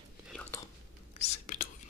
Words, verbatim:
Et l'autre, c'est plutôt une